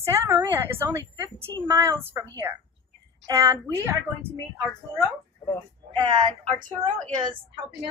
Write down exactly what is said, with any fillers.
Santa Maria is only fifteen miles from here, and we are going to meet Arturo, and Arturo is helping us